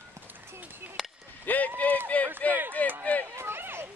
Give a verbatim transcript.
Dig, dig, dig, dig, dig, dig.